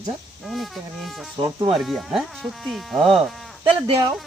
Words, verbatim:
অনেক টাকা নিয়ে সব তোমার দিয়া? হ্যাঁ সত্যি? তাহলে দাও।